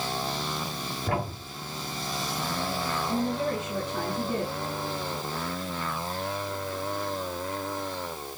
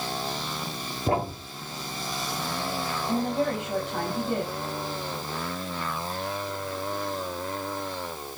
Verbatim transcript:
In a very short time, he did.